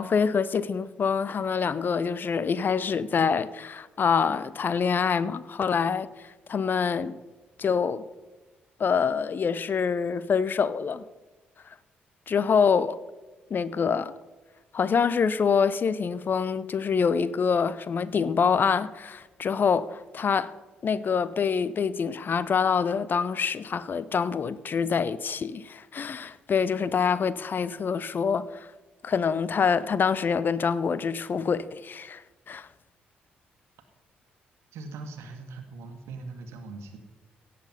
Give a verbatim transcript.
飞和谢霆锋他们两个就是一开始在啊、呃、谈恋爱嘛，后来他们就呃也是分手了。之后那个好像是说谢霆锋就是有一个什么顶包案，之后他那个被被警察抓到的当时他和张柏芝在一起，对，就是大家会猜测说可能他他当时要跟张柏芝出轨。就是当时还是他王菲的那个交往期。